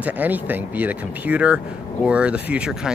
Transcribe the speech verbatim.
to anything, be it a computer or the future kind